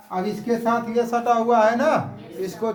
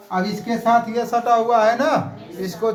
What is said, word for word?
अब इसके साथ ये सटा हुआ है ना, इसको